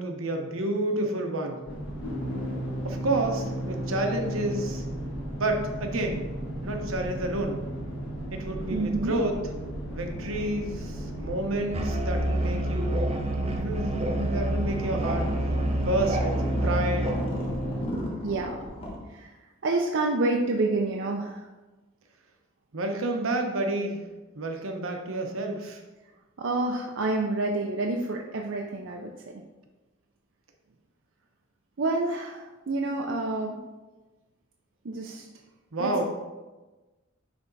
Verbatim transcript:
to be a beautiful one. Of course, with challenges, but again, not challenge alone. It would be with growth, victories, moments that will make you, that will make your heart burst with pride. Yeah, I just can't wait to begin, you know. Welcome back, buddy. Welcome back to yourself. Oh, I am ready, ready for everything, I would say. Well, you know, uh, just let's. Wow,